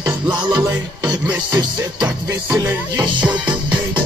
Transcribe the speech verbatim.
Ла-ла-лей, вместе все так веселей. Еще